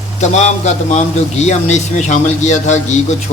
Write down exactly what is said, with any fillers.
तमाम का तमाम जो घी हमने इसमें शामिल किया था, घी को